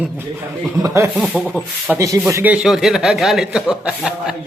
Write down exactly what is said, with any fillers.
Pati si boss guys, so din nagalit to.